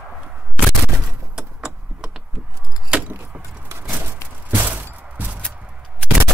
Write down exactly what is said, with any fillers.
(no speech)